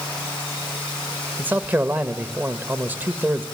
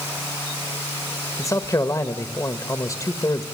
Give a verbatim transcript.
In South Carolina, they formed almost two-thirds